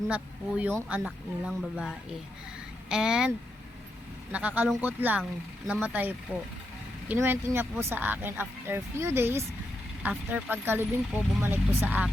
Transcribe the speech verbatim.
Not po yung anak nilang babae. And nakakalungkot lang, namatay po. Kinuwento niya po sa akin after few days, after pagkalibing po, bumalik po sa akin.